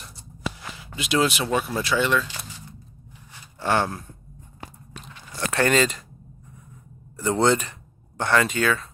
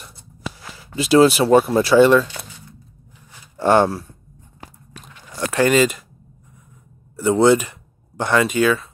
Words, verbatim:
I'm just doing some work on my trailer. Um, I painted the wood behind here